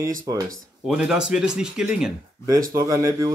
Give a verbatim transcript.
izpovest. Ohne das wird es nicht gelingen. Bez toga ne bi